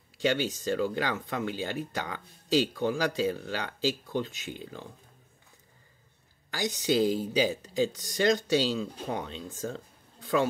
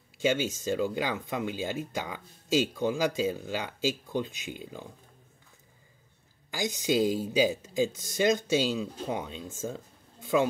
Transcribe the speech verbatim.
che avessero gran familiarità e con la terra e col cielo. I say that at certain points from